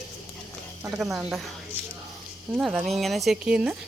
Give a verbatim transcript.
നടക്കുന്നുണ്ടോ? എന്നാടാ നീ ഇങ്ങനെ ചെക്ക് ചെയ്യുന്ന?